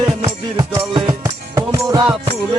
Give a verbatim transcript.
নদীর জলে ভোমরা ফুলে